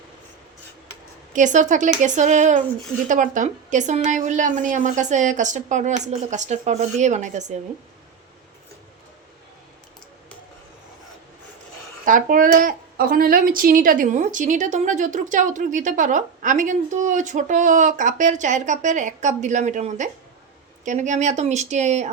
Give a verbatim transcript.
কেশর থাকলে কেশরে দিতে পারতাম, কেশর নাই বললে মানে আমার কাছে কাস্টার্ড পাউডার আসলে তো কাস্টার্ড পাউডার দিয়ে বানাইতেছি আমি। তারপরে এখন হলো আমি চিনিটা দিমু। চিনিটা তোমরা যতটুক চাও অতটুক দিতে পারো। আমি কিন্তু ছোট কাপের চায়ের কাপের এক কাপ দিলাম এটার মধ্যে, কেন কি আমি এত মিষ্টি